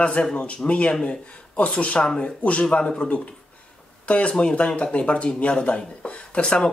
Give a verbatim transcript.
na zewnątrz, myjemy, osuszamy, używamy produktów. To jest moim zdaniem tak najbardziej miarodajne. Tak samo